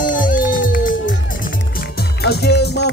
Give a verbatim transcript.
Again,